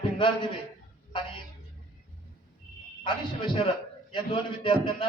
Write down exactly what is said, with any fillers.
भिंगार दिवे आणि आणि शिवशरण या दोन विद्यार्थ्यांना